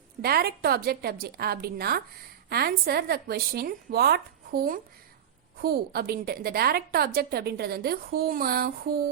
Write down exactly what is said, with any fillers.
Direct object அப்படின்னா answer the question what, whom, who அப்படின்ட்டு. இந்த டைரக்ட் ஆப்ஜெக்ட் அப்படின்றது வந்து ஹூம், ஹூ